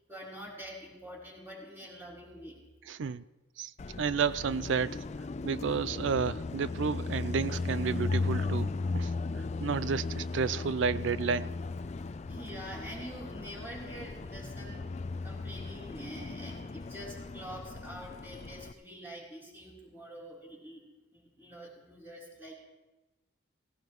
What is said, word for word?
were not that important, but in a loving way. Hmm. I love sunsets because uh, they prove endings can be beautiful too, not just stressful like deadline. Yeah, and you never hear the sun complaining, and it just clocks out there tastefully like, see you tomorrow, l- l- l- losers, like.